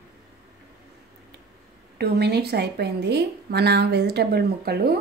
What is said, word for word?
two minutes అయిపోయింది మన vegetable ముక్కలు